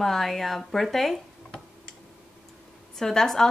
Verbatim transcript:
my uh, birthday. So that's all.